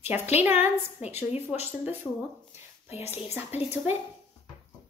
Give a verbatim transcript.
If you have clean hands, make sure you've washed them before. Put your sleeves up a little bit.